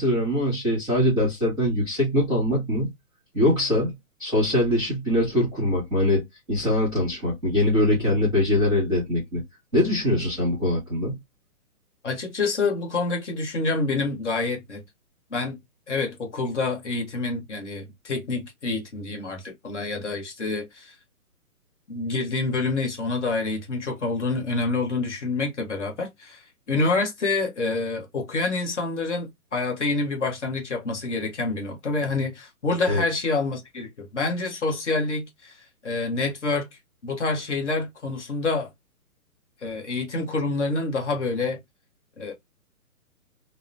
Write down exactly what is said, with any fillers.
Ama şey sadece derslerden yüksek not almak mı? Yoksa sosyalleşip bir network kurmak mı? Hani insanlarla tanışmak mı? Yeni böyle kendine beceriler elde etmek mi? Ne düşünüyorsun sen bu konu hakkında? Açıkçası bu konudaki düşüncem benim gayet net. Ben evet okulda eğitimin yani teknik eğitim diyeyim artık buna ya da işte girdiğim bölüm neyse ona dair eğitimin çok olduğunu, önemli olduğunu düşünmekle beraber üniversite e, okuyan insanların hayata yeni bir başlangıç yapması gereken bir nokta ve hani burada her Evet. şeyi alması gerekiyor. Bence sosyallik, e, network bu tarz şeyler konusunda e, eğitim kurumlarının daha böyle e,